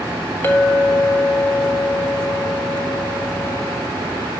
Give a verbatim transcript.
(no speech)